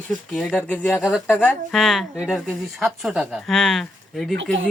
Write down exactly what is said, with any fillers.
এটার কেজি এক হাজার টাকা, হ্যাঁ এটার কেজি সাতশো টাকা, হ্যাঁ এডির কেজি